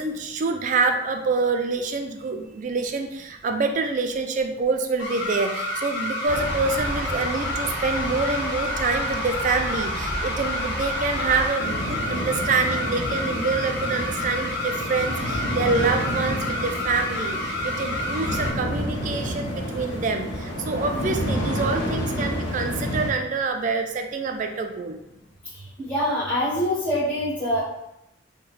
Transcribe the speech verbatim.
should have a per- relation relation a better relationship goals will be there. So because a person will uh, need to spend more and more time with their family, it will- they can have a good understanding, they can build a good understanding with their friends, their loved ones, with their family. It improves the communication between them. So obviously these all things can be considered under a be- setting a better goal. Yeah, as you said, is uh,